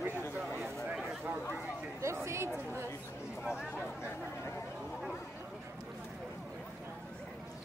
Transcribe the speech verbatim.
There's seeds in this.